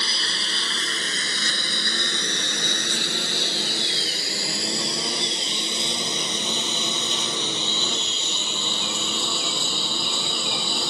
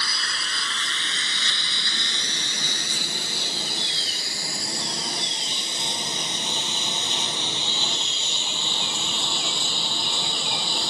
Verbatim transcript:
(no speech)